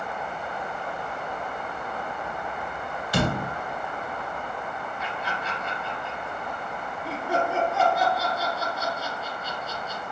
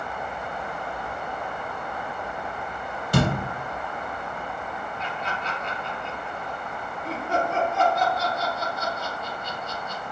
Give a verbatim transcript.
(no speech)